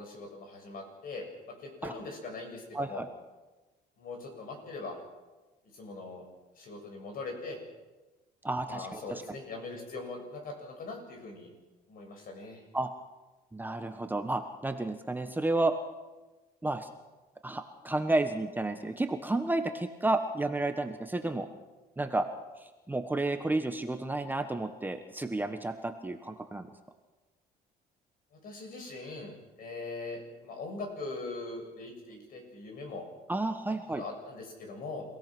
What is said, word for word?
仕事も始まって、まあ、結果論でしかないんですけども、はいはい、もうちょっと待ってればいつもの仕事に戻れて、ああ、確かにそうですね、辞める必要もなかったのかなっていうふうに思いましたね。あ、なるほど。まあ、なんていうんですかね、それを、まあ、は考えずにじゃないですけど、結構考えた結果辞められたんですか？それとも、なんか、もうこれこれ以上仕事ないなと思ってすぐ辞めちゃったっていう感覚なんですか？私自身、えーまあ、音楽で生きていきたいっていう夢もああ、はいはい。あったんですけども、